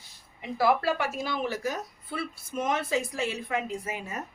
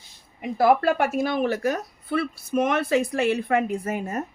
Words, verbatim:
And டாப்பில் பார்த்தீங்கன்னா உங்களுக்கு ஃபுல் ஸ்மால் சைஸில் எலிஃபண்ட் டிசைனு.